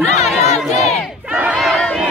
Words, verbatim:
(no speech)